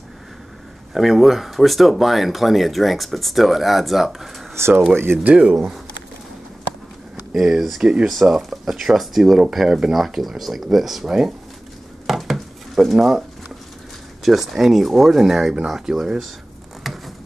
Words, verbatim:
I mean, we're, we're still buying plenty of drinks, but still it adds up. So what you do is get yourself a trusty little pair of binoculars like this, right? But not just any ordinary binoculars.